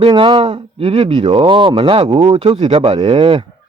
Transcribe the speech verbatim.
ပင်ကပြည့်ပြည့်ပြီးတော့မလကိုချုပ်စီတတ်ပါတယ်